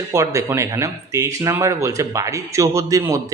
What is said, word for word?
এরপর দেখুন এখানে তেইশ নম্বরে বলছে বাড়ির চৌহদ্দির মধ্যে